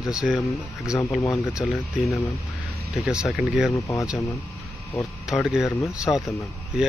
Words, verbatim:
जैसे हम एग्जांपल मान के चलें तीन एम एम, ठीक है, सेकंड गियर में पाँच एम एम और थर्ड गियर में सात एम एम। ये